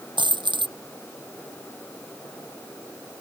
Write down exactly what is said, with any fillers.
(no speech)